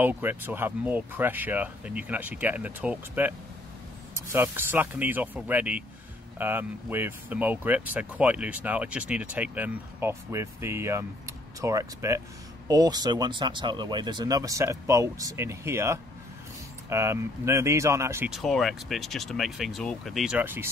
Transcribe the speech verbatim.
Old grips will have more pressure than you can actually get in the Torx bit. So I've slackened these off already um, with the Mold grips. They're quite loose now. I just need to take them off with the um, Torex bit. Also, once that's out of the way, there's another set of bolts in here. Um, no, these aren't actually Torex bits just to make things awkward. These are actually